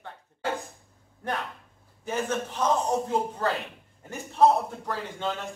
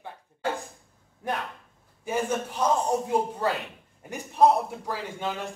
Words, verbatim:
Now, there's a part of your brain, and this part of the brain is known as